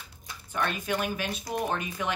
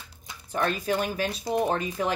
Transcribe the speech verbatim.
So are you feeling vengeful, or do you feel like